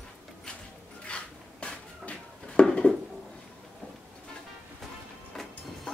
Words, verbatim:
(no speech)